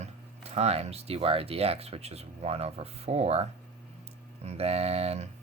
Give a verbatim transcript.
times dy dx, which is one over four. And then